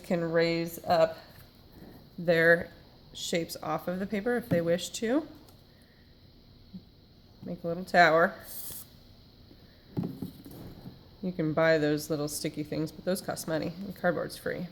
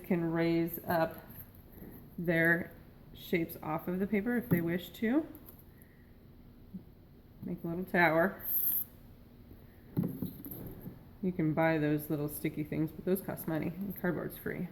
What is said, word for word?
can raise up their shapes off of the paper if they wish to. Make a little tower. You can buy those little sticky things, but those cost money, and cardboard's free.